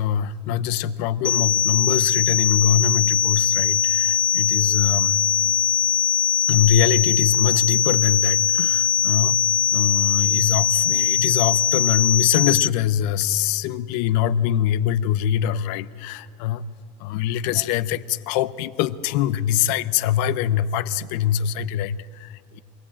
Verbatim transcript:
uh, not just a problem of numbers written in government reports, right? It is um, in reality it is much deeper than that. uh, uh, is of, it is often un- misunderstood as uh, simply not being able to read or write. uh, uh, Literacy affects how people think, decide, survive, and participate in society, right?